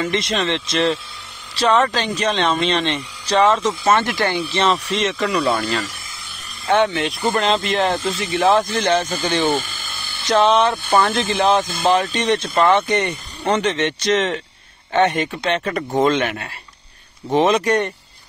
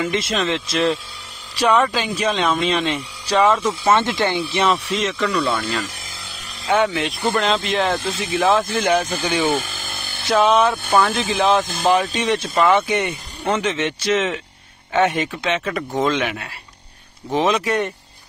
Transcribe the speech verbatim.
Condition which चार टैंकियां लियावणियां ने, चार तो पांच टैंकियां फी एकड़ नूं लाणियां। यह मेचकू बनया पिया है, तुसीं गिलास भी लै सकदे हो। चार पांच गिलास बाल्टी विच पा के उहदे विच यह एक पैकेट घोल लेना है। घोल के